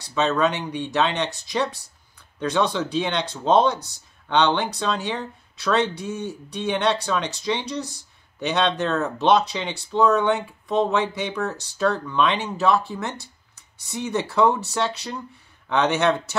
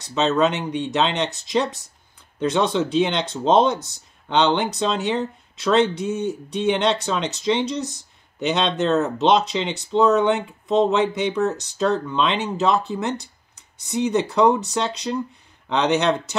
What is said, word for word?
by running the Dynex chips. There's also D N X wallets uh, links on here. Trade D DNX on exchanges. They have their Blockchain Explorer link, full white paper, start mining document, see the code section. Uh, they have